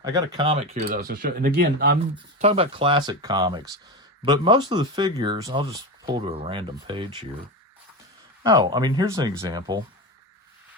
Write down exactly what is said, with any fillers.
I got a comic here that I was going to show. And again, I'm talking about classic comics. But most of the figures, I'll just pull to a random page here. Oh, I mean, here's an example.